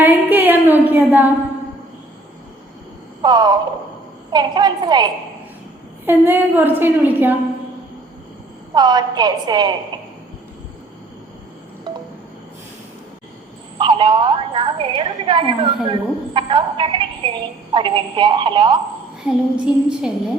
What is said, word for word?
Prank ചെയ്യാൻ നോക്കിയതാ. എനിക്ക് മനസ്സിലായി. എന്ന് കുറച്ച് കഴിഞ്ഞ് വിളിക്കാം. ഓക്കെ ശരി. ഹലോ ഹലോ ഒരു മിനിറ്റ്. Hello hello ജിൻഷല്ലേ?